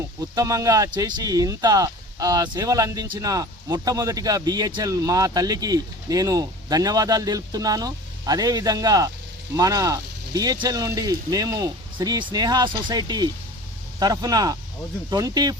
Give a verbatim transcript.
ఉత్తమంగా చేసి ఇంత సేవలు అందించిన మొట్టమొదటిగా బిహెచ్ఎల్ మా తల్లికి నేను ధన్యవాదాలు తెలుపుతున్నాను. అదేవిధంగా మన బిహెచ్ఎల్ నుండి మేము శ్రీ స్నేహ సొసైటీ తరఫున ట్వంటీ